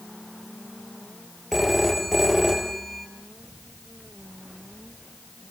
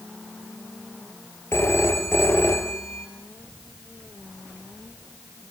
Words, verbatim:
(no speech)